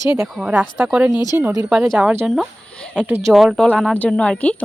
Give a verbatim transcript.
দেখো রাস্তা করে নিয়েছি নদীর পাড়ে যাওয়ার জন্য, একটু জল টল আনার জন্য আর কি।